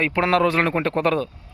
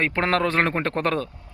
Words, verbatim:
ఇప్పుడున్న రోజులు అనుకుంటే కుదరదు.